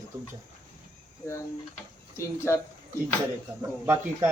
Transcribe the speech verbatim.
तुमच्या तीन चार तीन चार एकर बाकी काय